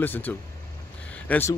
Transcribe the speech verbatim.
listen to. And so